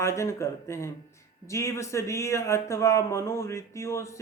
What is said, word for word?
विभाजन करते हैं। जीव शरीर अथवा मनोवृत्तियों से